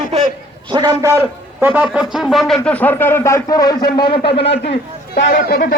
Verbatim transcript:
সেখানকার তথা পশ্চিমবঙ্গের যে সরকারের দায়িত্ব রয়েছে মমতা ব্যানার্জি তার